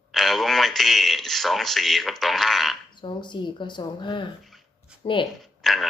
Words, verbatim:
เอ่อวงไว้ที่สองสี่กับสองห้าสองสี่กับสองห้าเนี่ยอ่า